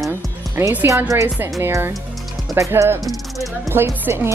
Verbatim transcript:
And you see Andrea sitting there with a cup, plate sitting here.